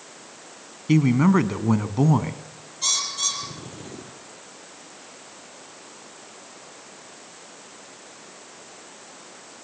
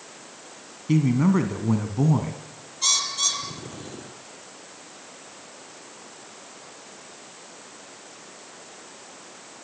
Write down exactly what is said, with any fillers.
He remembered that when a boy,